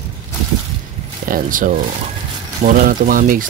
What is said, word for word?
Yan, so mura na ito mga migs.